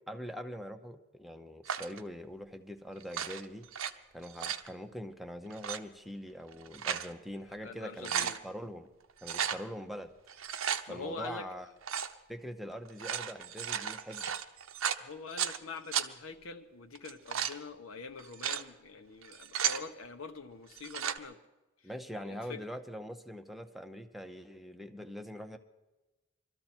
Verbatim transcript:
قبل قبل ما يروحوا يعني اسرائيل ويقولوا حجة ارض اجدادي دي، كانوا ه- كانوا ممكن كانوا عايزين يروحوا يعني تشيلي او الارجنتين حاجة كده، كانوا الارجنتين. بيختاروا لهم كانوا بيختاروا لهم بلد. ما هو قال لك، فالموضوع فكرة الارض دي ارض اجدادي دي حجة. هو قال لك معبد الهيكل، ودي كانت ارضنا وايام الرومان يعني. حوارات يعني، برضو مصيبه ان احنا ماشي يعني، هو الفكر. دلوقتي لو مسلم اتولد في امريكا ي... ي- لازم يروح